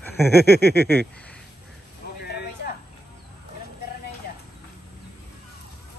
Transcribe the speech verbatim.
Okay.